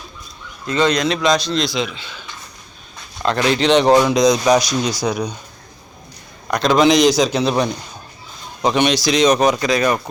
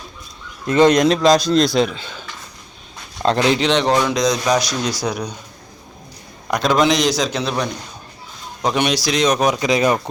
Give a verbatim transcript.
ఇగో ఇవన్నీ ప్లాస్టింగ్ చేశారు. అక్కడ ఇటీరా గోడ ఉండేది, అది ప్లాస్టింగ్ చేశారు. అక్కడ పనే చేశారు, కింద పని. ఒక మేస్త్రి ఒక వర్కరేగా ఒక